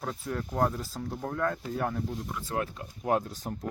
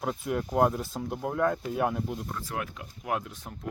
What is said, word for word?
працює квадрисом, додавайте. Я не буду працювати квадрисом по